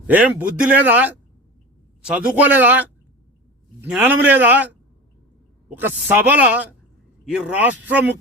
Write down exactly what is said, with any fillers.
ఏం బుద్ధి లేదా? చదువుకోలేదా? జ్ఞానం లేదా? ఒక సభల ఈ రాష్ట్ర